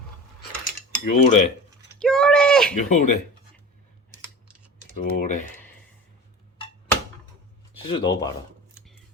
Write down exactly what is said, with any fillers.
요래. 요래. 요래. 요래. 치즈 넣어봐라.